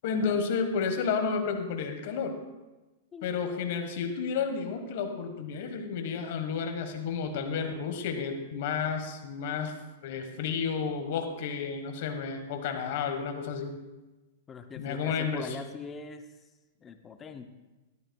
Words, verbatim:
Pues entonces, por ese lado no me preocuparía del calor. Pero general, si yo tuviera, digamos que la oportunidad, yo creo que me iría a un lugar así como tal vez Rusia, que es más, más eh, frío, bosque, no sé, me- o Canadá, alguna cosa así. Pero es que el Me da frío que como la hace por allá impresión. sí es el potente.